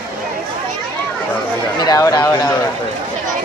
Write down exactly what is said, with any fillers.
Mira, ahora, ahora, ahora.